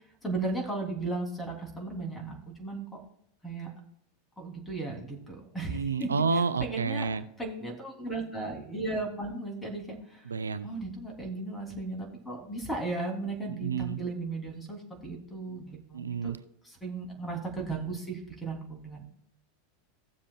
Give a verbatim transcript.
Sebenarnya kalau dibilang secara customer banyak aku, cuman kok kayak, kok gitu ya, gitu. Mmm, oh, oke. Pengennya pengennya tuh ngerasa iya, paham nggak sih, Kak? Jadi kayak, Kebayang. "Oh, dia tuh nggak kayak gini loh aslinya, tapi kok bisa ya mereka Mhm. ditampilin di media sosial seperti itu?" Gitu. Itu Mhm. sering ngerasa keganggu sih pikiranku dengan